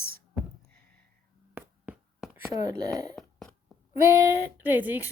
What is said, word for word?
Şöyle ve R T X